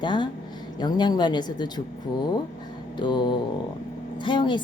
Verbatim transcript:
영양면에서도 좋고 또 사용했을